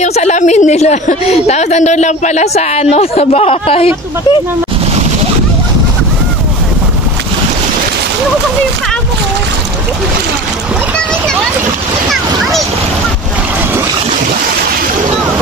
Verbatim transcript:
Yung salamin nila. Tapos nandun lang pala sa ano, sa bahay. Ano ko yung paa mo?